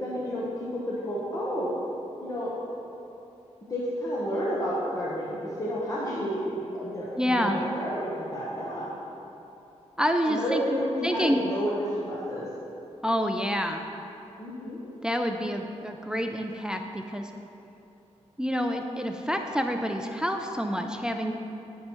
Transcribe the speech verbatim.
then, you know, people could go, oh, you know, they could kind of learn about gardening if they don't have to, in their, in their Yeah. backyard or anything like that. I was just think Another thing would be having thinking, no empty presses. oh yeah, Hmm. that would be a, a great impact because you know it, it affects everybody's house so much having